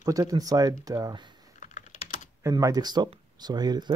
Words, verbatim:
put it inside uh, in my desktop. So here it